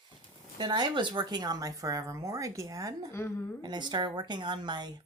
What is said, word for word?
Then I was working on my Forevermore again, mm-hmm. and I started working on my